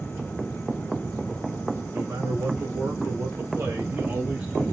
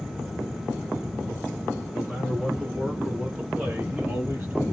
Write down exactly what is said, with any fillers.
No matter what the work or what the play, he always comes